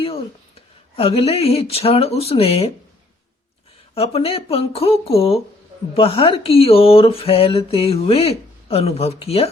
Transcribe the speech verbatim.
और अगले ही क्षण उसने अपने पंखों को बाहर की ओर फैलते हुए अनुभव किया।